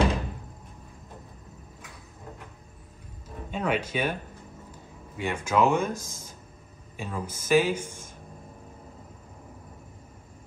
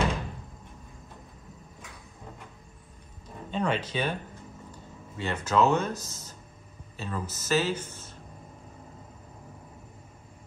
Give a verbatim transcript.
And right here, we have drawers, in-room safe,